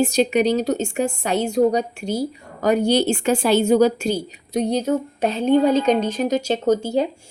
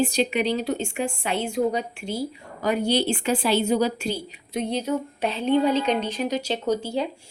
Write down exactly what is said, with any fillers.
Check करेंगे तो इसका साइज़ होगा थ्री और ये इसका साइज़ होगा थ्री। तो ये तो पहली वाली कंडीशन तो चेक होती है,